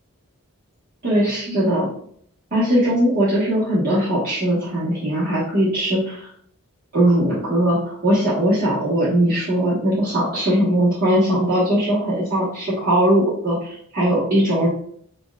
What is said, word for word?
对，是的，而且中国就是有很多好吃的餐厅啊，还可以吃乳鸽。我想，我想，我你说那个想吃什么，我突然想到，就是很想吃烤乳鸽，还有一种